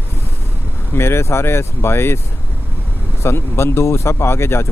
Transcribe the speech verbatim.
मेरे सारे भाई बंधु सब आगे जा चुके